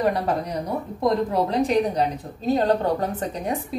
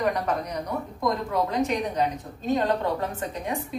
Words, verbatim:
വണ്ണം പറഞ്ഞു തന്നു. ഇപ്പോൾ ഒരു പ്രോബ്ലം ചെയ്തും കാണിച്ചു. ഇനിയുള്ള പ്രോബ്ലംസ് ഒക്കെ ഞാൻ